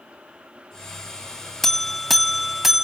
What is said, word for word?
(no speech)